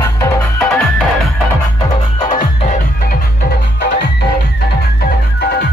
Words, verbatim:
(no speech)